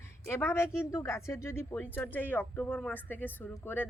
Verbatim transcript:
এভাবে কিন্তু গাছের যদি পরিচর্যা এই অক্টোবর মাস থেকে শুরু করে